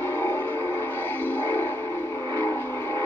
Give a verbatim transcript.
(no speech)